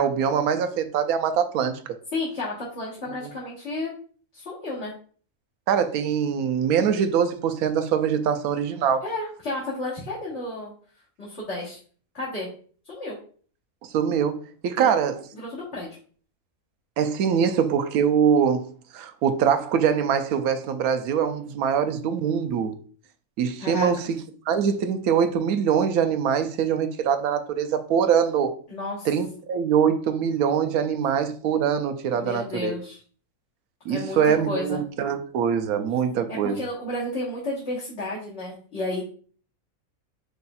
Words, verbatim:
O bioma mais afetado é a Mata Atlântica. Sim, que a Mata Atlântica praticamente sumiu, né? Cara, tem menos de doze por cento da sua vegetação original. É, porque a Mata Atlântica é ali no, no Sudeste. Cadê? Sumiu. Sumiu. E, cara... Virou tudo prédio. É sinistro, porque o, o tráfico de animais silvestres no Brasil é um dos maiores do mundo. Estimam-se que mais de trinta e oito milhões de animais sejam retirados da natureza por ano. Nossa. trinta e oito milhões de animais por ano tirados da natureza. Deus. Isso é, muita, é coisa. muita coisa, muita é coisa. É porque o Brasil tem muita diversidade, né? E aí